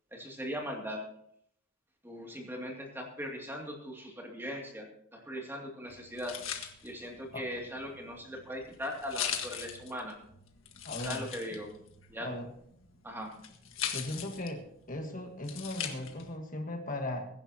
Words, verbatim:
Eso sería maldad. Tú simplemente estás priorizando tu supervivencia, estás priorizando tu necesidad. Yo siento que es algo que no se le puede quitar a la naturaleza humana. ¿Sabes lo que digo? ¿Ya? Ajá. Yo siento que eso, esos argumentos son siempre para